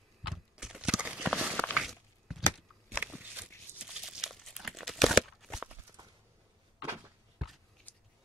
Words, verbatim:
(no speech)